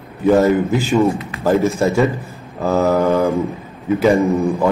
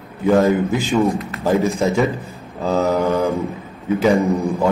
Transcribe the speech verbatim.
I wish you by this gadget. Um, you can